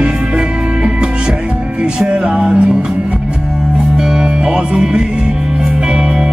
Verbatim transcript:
senki se látott, azon még